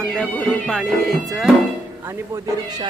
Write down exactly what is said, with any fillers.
कांद्या भरून पाणी घ्यायचं आणि बोधी वृक्षा